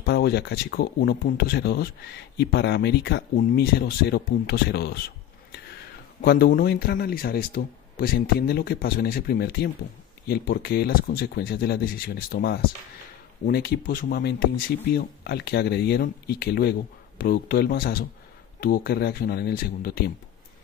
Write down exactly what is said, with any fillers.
para Boyacá Chico uno punto cero dos y para América un mísero cero punto cero dos. Cuando uno entra a analizar esto, pues entiende lo que pasó en ese primer tiempo y el porqué de las consecuencias de las decisiones tomadas. Un equipo sumamente insípido al que agredieron y que luego, producto del mazazo, tuvo que reaccionar en el segundo tiempo.